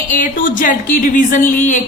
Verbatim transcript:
A to Z की revision ली, एक